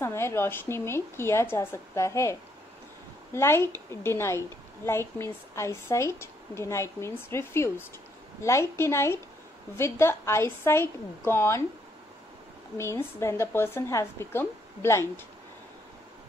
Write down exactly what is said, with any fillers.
समय रोशनी में किया जा सकता है। Light denied, light means eyesight, denied means refused. Light denied with the eyesight gone means when the person has become blind.